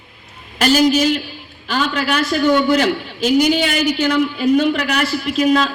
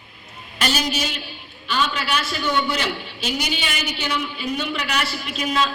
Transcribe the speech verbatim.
അല്ലെങ്കിൽ ആ പ്രകാശഗോപുരം എങ്ങനെയായിരിക്കണം എന്നും പ്രകാശിപ്പിക്കുന്ന